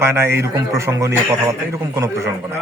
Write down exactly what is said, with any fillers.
পায় না এইরকম প্রসঙ্গ নিয়ে কথাবার্তা, এরকম কোনো প্রসঙ্গ না।